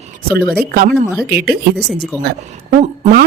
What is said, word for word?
சொல்லுவதை கவனமாக கேட்டு இதை செஞ்சுக்கோங்க.